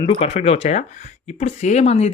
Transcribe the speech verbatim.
రెండు పర్ఫెక్ట్గా వచ్చాయా. ఇప్పుడు సేమ్ అనేది